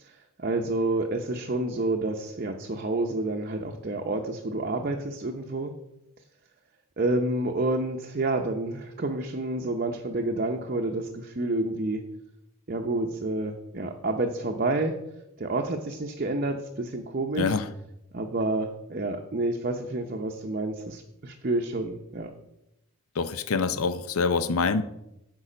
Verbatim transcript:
Also, es ist schon so, dass, ja, zu Hause dann halt auch der Ort ist, wo du arbeitest irgendwo. Ähm, und ja, dann kommt mir schon so manchmal der Gedanke oder das Gefühl irgendwie: „Ja gut, äh, ja, Arbeit ist vorbei, der Ort hat sich nicht geändert.“ Ist bisschen komisch, Ja. aber ja, ne, ich weiß auf jeden Fall, was du meinst. Das spüre ich schon, ja. Doch, ich kenne das auch selber aus meinem